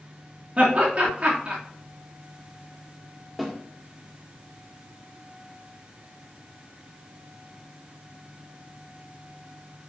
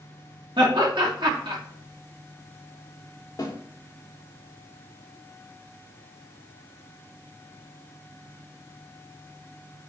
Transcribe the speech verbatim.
(no speech)